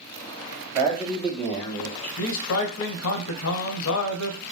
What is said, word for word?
Tragedy began with... These trifling contretemps are the